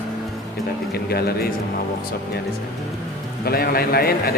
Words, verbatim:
Kita bikin galeri sama workshopnya di sana. Kalau yang lain-lain ada